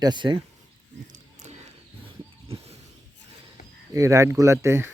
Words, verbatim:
আছে। এই রাইডগুলাতে